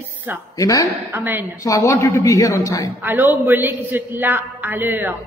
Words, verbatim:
Amen? Amen. So I want you to be here on time. Alors, voulez que vous êtes là à l'heure.